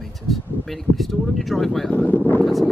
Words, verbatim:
Meters, meaning it can be stored on your driveway at home.